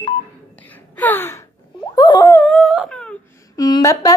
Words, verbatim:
Bye bye.